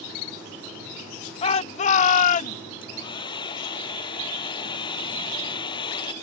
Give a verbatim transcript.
Have fun!